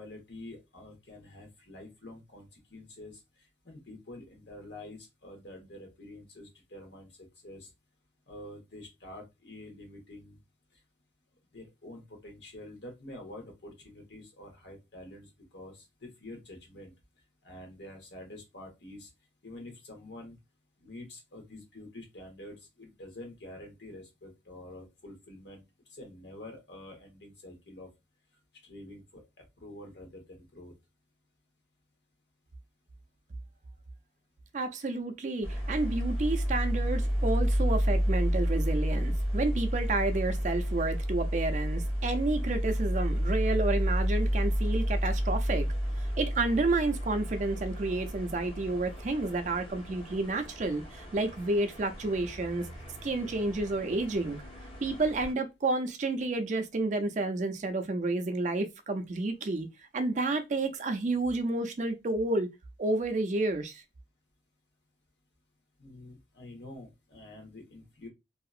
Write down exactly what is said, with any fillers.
Quality uh, can have lifelong consequences, and people internalize uh, that their appearances determine success. Uh, they start uh, limiting their own potential that may avoid opportunities or hide talents because they fear judgment. And their saddest part is even if someone meets uh, these beauty standards, it doesn't guarantee respect or uh, fulfillment. It's a never uh, ending cycle of striving for approval rather than growth. Absolutely. And beauty standards also affect mental resilience. When people tie their self worth to appearance, any criticism, real or imagined, can feel catastrophic. It undermines confidence and creates anxiety over things that are completely natural, like weight fluctuations, skin changes, or aging. People end up constantly adjusting themselves instead of embracing life completely, and that takes a huge emotional toll over the years. Mm, I know, and the influence.